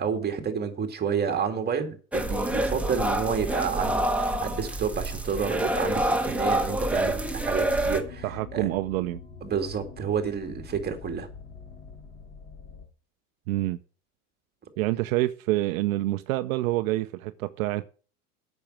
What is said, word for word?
او بيحتاج مجهود شويه على الموبايل، بفضل ان هو يبقى على على الديسكتوب عشان تقدر تبقى عندك امكانيه ان انت تعمل حاجات كتير. تحكم آه، افضل يعني. بالظبط، هو دي الفكره كلها. امم يعني انت شايف ان المستقبل هو جاي في الحتة بتاعت